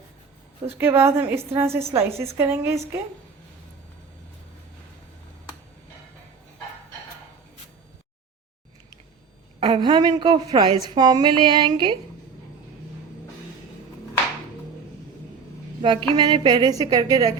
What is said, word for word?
उसके बाद हम इस तरह से स्लाइसिस करेंगे इसके। अब हम इनको फ्राइज फॉर्म में ले आएंगे। बाकी मैंने पहले से करके रख